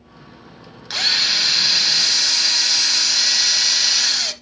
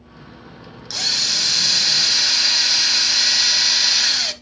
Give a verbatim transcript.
(no speech)